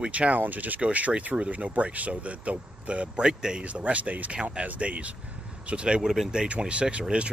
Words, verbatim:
week challenge, it just goes straight through. There's no breaks. So the, the, the break days, the rest days count as days. So today would have been day twenty-six, or it is